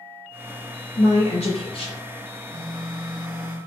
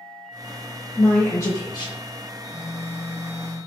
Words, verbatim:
My education.